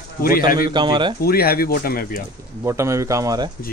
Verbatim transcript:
पूरी हैवी काम आ रहा है, पूरी हैवी बॉटम में भी, बॉटम में भी काम आ रहा है जी।